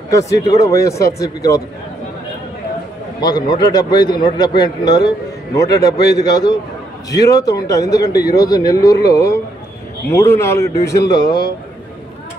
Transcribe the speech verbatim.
ఒక్క సీటు కూడా వైఎస్ఆర్సీపీకి రాదు. మాకు నూట డెబ్బై ఐదుకి నూట డెబ్బై అంటున్నారు. నూట డెబ్బై ఐదు కాదు, జీరోతో ఉంటారు. ఎందుకంటే ఈరోజు నెల్లూరులో మూడు నాలుగు డివిజన్లో